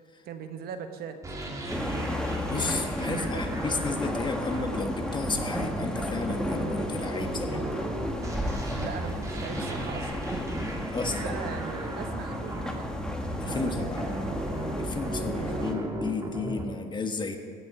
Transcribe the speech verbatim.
كان بينزل لها باتشات. بص هرجع بيس نزلت هي محمد لو جبتها صح يبقى انت فعلا كنت لعيب صح. اصلا ألفين وسبعة ألفين وسبعة دي دي معجزة.